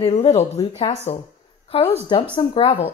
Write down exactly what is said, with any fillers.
A little blue castle. Carlos dumped some gravel